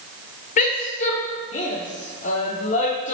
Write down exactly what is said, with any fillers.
Mister Penis, I'd like to